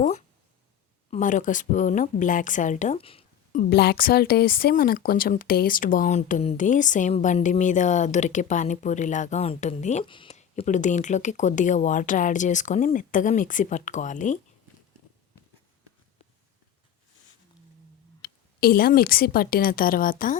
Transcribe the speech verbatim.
మరొక spoon black salt. Black salt వేస్తే మనకు కొంచెం టేస్ట్ బాగుంటుంది. సేమ్ బండి మీద దొరికే పానీపూరి లాగా ఉంటుంది. ఇప్పుడు దీంట్లోకి కొద్దిగా వాటర్ యాడ్ చేసుకొని మెత్తగా మిక్సీ పట్టుకోవాలి. ఇలా మిక్సీ పట్టిన తర్వాత